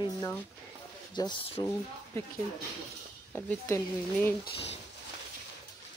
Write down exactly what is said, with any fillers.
now just to pick in everything we need.